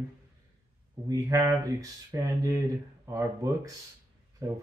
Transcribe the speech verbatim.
we have expanded our books. So